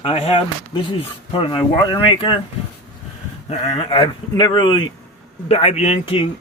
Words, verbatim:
I have, this is part of my water maker. Uh, I've never really dived into